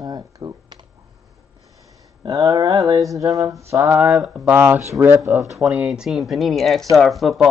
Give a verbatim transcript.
Alright, cool. Alright, ladies and gentlemen, five box rip of twenty eighteen Panini X R Football.